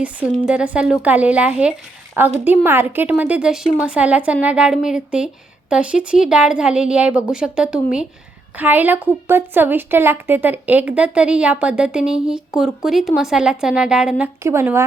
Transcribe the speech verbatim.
सुंदर असा लुक आलेला आहे। अगदी मार्केटमध्ये जशी मसाला चणा डाळ मिळते तशीच ही डाळ झालेली आहे, बघू शकता तुम्ही। खायला खूपच चविष्ट लागते, तर एकदा तरी या पद्धतीने ही कुरकुरीत मसाला चणा डाळ नक्की बनवा।